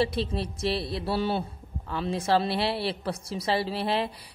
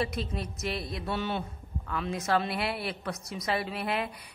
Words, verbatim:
ठीक नीचे ये दोनों आमने सामने है, एक पश्चिम साइड में है,